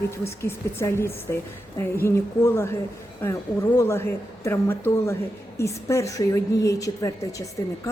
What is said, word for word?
Вузькі спеціалісти, гінекологи, урологи, травматологи. І з першої однієї четвертої частини